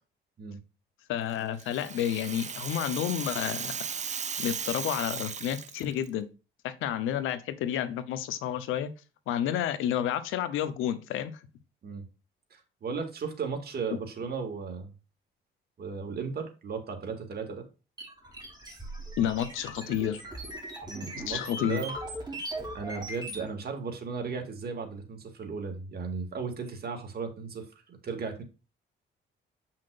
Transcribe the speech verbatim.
إمم. ف فلأ ب يعني هُم عندهم بيتدرّبوا على تقنيات كتيرة جدًا، فإحنا عندنا لأ الحتّة دي عندنا في مصر صعبة شوية، وعندنا اللي ما بيعرفش يلعب بيقف جون فاهم؟ إمم. باقول لك شُفت ماتش برشلونة و و والإنتر اللي هو بتاع تلاتة، تلاتة ده؟ ده ماتش خطير، إمم. ماتش الماتش خطير. ده أنا بجد أنا مش عارف برشلونة رجعت إزاي بعد الاتنين صفر الأولى دي، يعني في أول تِلت ساعة خسرانة اتنين صفر ترجع اتنين